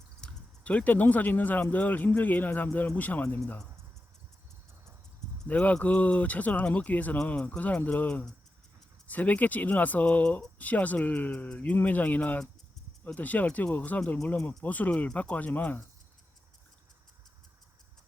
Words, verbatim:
절대 농사 짓는 사람들, 힘들게 일하는 사람들을 무시하면 안 됩니다. 내가 그 채소를 하나 먹기 위해서는 그 사람들은 새벽같이 일어나서 씨앗을 육매장이나 어떤 씨앗을 띄우고 그 사람들 물론 보수를 받고 하지만